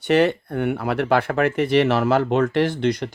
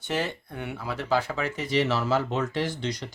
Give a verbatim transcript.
হচ্ছে আমাদের বাসা বাড়িতে যে নর্মাল ভোল্টেজ দুইশো